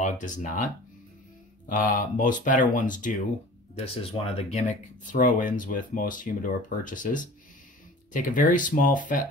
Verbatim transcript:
dog does not. Uh, most better ones do. This is one of the gimmick throw-ins with most humidor purchases. Take a very small